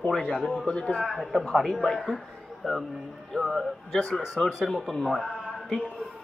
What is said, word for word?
পড়ে যাবে, বিকজ এটা একটা ভারী বা একটু জাস্ট শার্টসের মতন নয়, ঠিক।